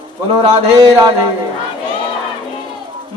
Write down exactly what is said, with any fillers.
बोलो राधे राधे।